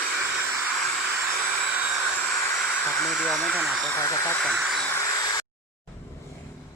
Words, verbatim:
ขับมือเดียวไม่ถนัดจะใช้กระชับกัน